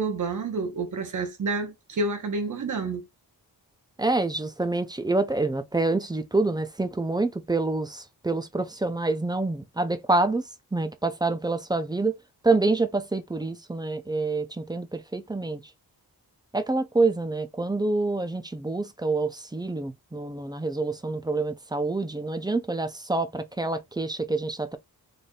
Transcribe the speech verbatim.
englobando o processo da que eu acabei engordando. É, justamente, eu até, eu até antes de tudo, né, sinto muito pelos, pelos profissionais não adequados, né, que passaram pela sua vida. Também já passei por isso, né, é, te entendo perfeitamente. É aquela coisa, né, quando a gente busca o auxílio no- no- na resolução de um problema de saúde, não adianta olhar só para aquela queixa que a gente está